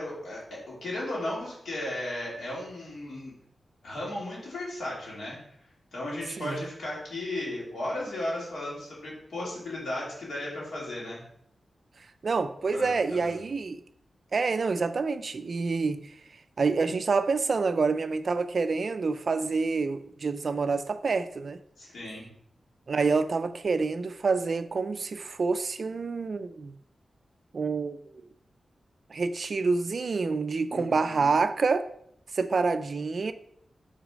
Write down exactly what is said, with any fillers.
Querendo ou não, porque é, é um ramo muito versátil, né? Então a gente pode Sim. ficar aqui horas e horas falando sobre possibilidades que daria para fazer, né? Não, pois Pra- é, e pra- aí. É, não, exatamente. E a, a gente tava pensando agora, minha mãe tava querendo fazer. O Dia dos Namorados tá perto, né? Sim. Aí ela tava querendo fazer como se fosse um, um retirozinho de com Uhum. barraca separadinha.